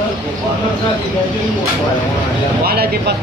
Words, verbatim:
Wala di pa